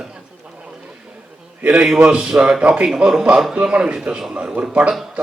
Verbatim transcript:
ஏன்னா he was talking about ரொம்ப அற்புதமான விஷயத்த சொன்னார். ஒரு படத்தை